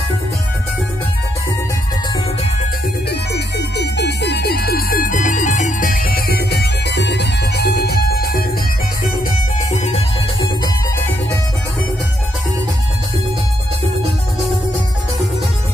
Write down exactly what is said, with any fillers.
(no speech)